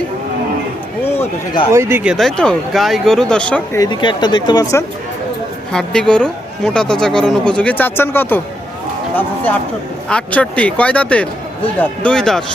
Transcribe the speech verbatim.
ওইদিকে তাই তো গাই গরু দর্শক, এইদিকে একটা দেখতে পাচ্ছেন হাড্ডি গরু, মোটা তাজাকরণ উপযোগী। চাচ্ছেন কত? আটষট্টি। কয় দাঁতের? দুই দাঁত।